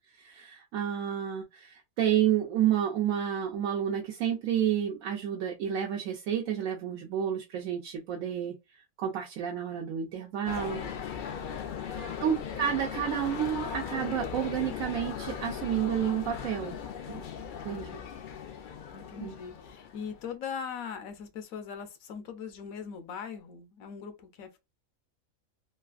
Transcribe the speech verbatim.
Ah, tem uma uma uma aluna que sempre ajuda e leva as receitas, leva uns bolos pra gente poder compartilhar na hora do intervalo. Então cada cada um acaba organicamente assumindo ali um papel, entende? Entendi. E toda essas pessoas, elas são todas de um mesmo bairro? É um grupo que é